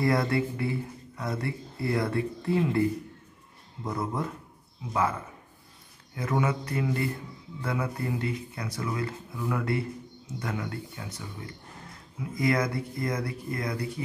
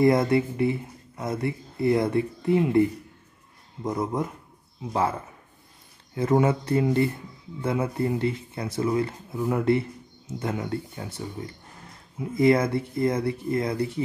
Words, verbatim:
ए अधिक डी अधिक ए अधिक तीन डी बरोबर बारा। हे ऋण तीन डी धन तीन डी कॅन्सल होईल, ऋण डी धन डी कॅन्सल होईल। ए अधिक ए अधिक ए अधिक